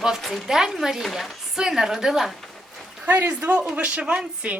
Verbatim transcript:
Бо в цей день Марія сина родила. Хай Різдво у вишиванці